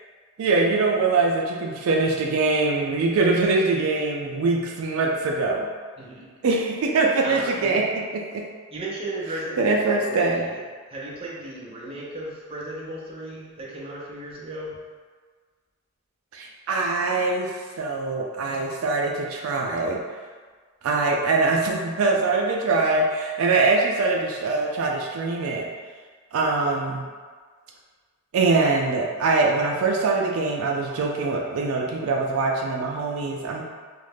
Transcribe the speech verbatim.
Yeah, you don't realize that you can finish the game. You could have finished the game weeks, months ago. You could have finished the Um, game you mentioned the Resident very first Evil. day. Have you played the remake of Resident Evil three that came out a few years ago? I so I started to try. I and I started to try, and I actually started to uh, try to stream it. Um, and I when I first started the game, I was joking with you know the people that was watching and my homies. I'm